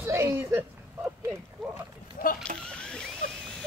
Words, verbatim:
Jesus fucking Christ.